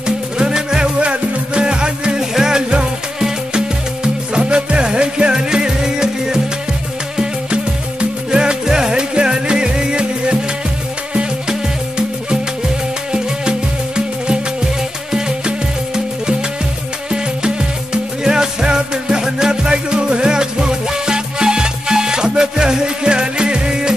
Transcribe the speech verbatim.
راني معود نضيع عندي الحاجة صعبة هيكالي دابت هيكالي يا صحاب المحنة طيقوها تفوت صعبة هيكالي